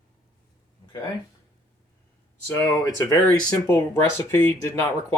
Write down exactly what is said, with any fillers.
Okay. So it's a very simple recipe, did not require